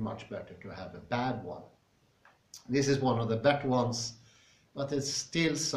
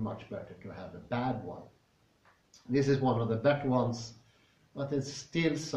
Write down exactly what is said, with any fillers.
much better to have a bad one. This is one of the better ones, but it's still so